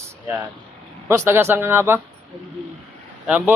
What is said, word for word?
Yan. Boss, taga saan nga ba? Yan, boss.